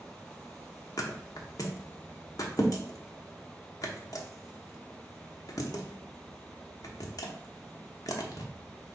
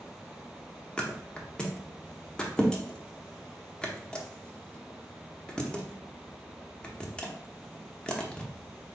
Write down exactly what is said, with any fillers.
(no speech)